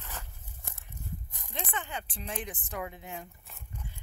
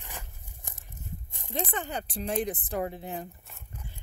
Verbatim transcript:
This I have tomatoes started in.